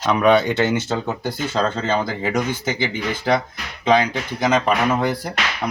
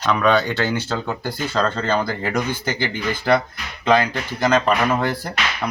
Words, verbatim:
আমরা এটা ইনস্টল করতেছি। সরাসরি আমাদের হেড অফিস থেকে ডিভাইসটা ক্লায়েন্টের ঠিকানায় পাঠানো হয়েছে।